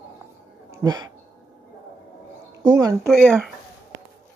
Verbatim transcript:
Bah, gue ngantuk ya.